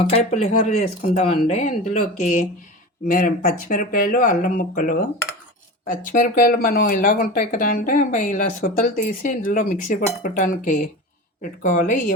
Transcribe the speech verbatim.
వంకాయ పులిహోర చేసుకుందామండి. ఇందులోకి మిర పచ్చిమిరపకాయలు, అల్లం ముక్కలు. పచ్చిమిరపకాయలు మనం ఇలాగ ఉంటాయి కదా అంటే ఇలా సుతలు తీసి ఇందులో మిక్సీ కొట్టుకోవటానికి పెట్టుకోవాలి.